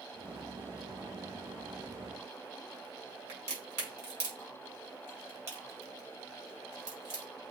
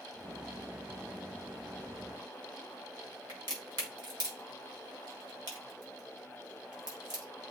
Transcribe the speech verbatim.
(no speech)